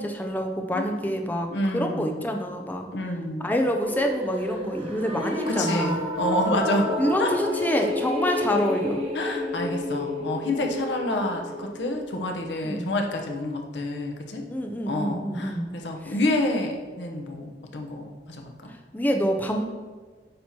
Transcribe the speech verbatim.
진짜 잘 나오고 만약에 막 음. 그런 거 있잖아. 막 음. I love 세부 막 이런 거 요새 많이 입잖아. 어 맞아. 그런 티셔츠에 정말 잘 어울려. 알겠어. 어 흰색 샤랄라 스커트, 종아리를 종아리까지 묶는 것들, 그치? 응, 응. 어. 응. 그래서 위에는 뭐 어떤 거 가져갈까? 위에 너 반